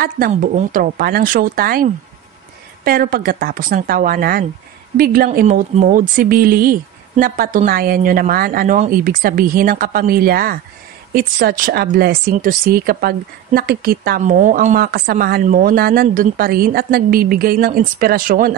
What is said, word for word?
at ng buong tropa ng Showtime. Pero pagkatapos ng tawanan, biglang emote mode si Billy. Napatunayan nyo naman ano ang ibig sabihin ng kapamilya. It's such a blessing to see kapag nakikita mo ang mga kasamahan mo na nandun pa rin at nagbibigay ng inspirasyon